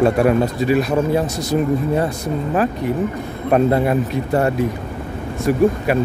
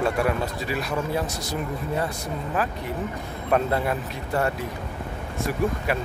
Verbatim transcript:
Pelataran Masjidil Haram yang sesungguhnya semakin pandangan kita disuguhkan